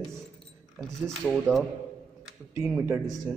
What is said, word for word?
and this is show the fifteen meter distance.